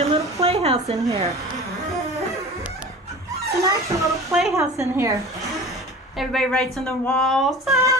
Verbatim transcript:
A little playhouse in here. It's an actual little playhouse in here. Everybody writes on the walls. Ah!